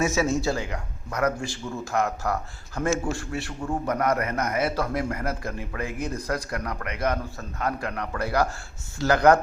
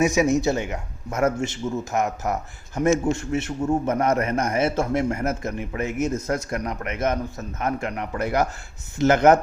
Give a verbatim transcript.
से नहीं चलेगा। भारत विश्व गुरु था था हमें विश्व गुरु बना रहना है तो हमें मेहनत करनी पड़ेगी, रिसर्च करना पड़ेगा, अनुसंधान करना पड़ेगा, लगातार